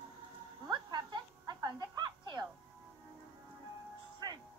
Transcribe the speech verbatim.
Look, Captain, I found a cattail. Sink